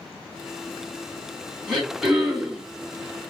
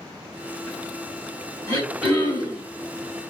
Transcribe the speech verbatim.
(no speech)